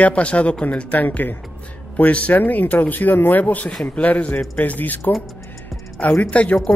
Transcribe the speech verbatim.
¿Qué ha pasado con el tanque? Pues se han introducido nuevos ejemplares de pez disco. Ahorita yo